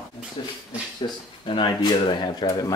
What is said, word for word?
It's just, it's just an idea that I have, Travis.